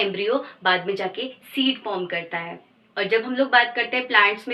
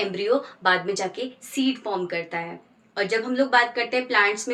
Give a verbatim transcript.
Embryo बाद में जाके सीड फॉर्म करता है। और जब हम लोग बात करते हैं प्लांट्स में